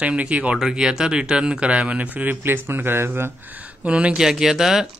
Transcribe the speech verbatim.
Time देखिए एक order किया था, रिटर्न कराया मैंने, फिर रिप्लेसमेंट कराया इसका। उन्होंने क्या किया था,